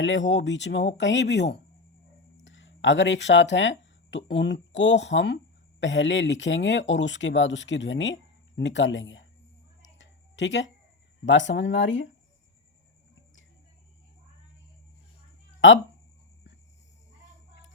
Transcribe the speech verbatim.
पहले हो, बीच में हो, कहीं भी हो, अगर एक साथ हैं तो उनको हम पहले लिखेंगे और उसके बाद उसकी ध्वनि निकालेंगे। ठीक है, बात समझ में आ रही है? अब